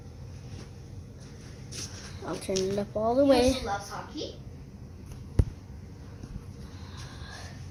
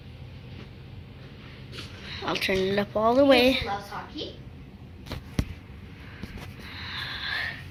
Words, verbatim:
I'll turn it up all the way. Loves hockey.